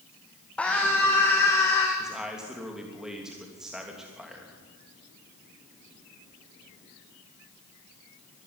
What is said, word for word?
His eyes literally blazed with savage fire.